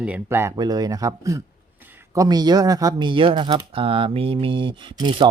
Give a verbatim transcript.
เหรียญแปลกไปเลยนะครับ ก็มีเยอะนะครับมีเยอะนะครับอ่ามีมีมีสอง